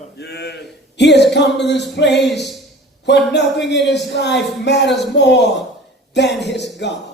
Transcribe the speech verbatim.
He has come to this place where nothing in his life matters more than his God.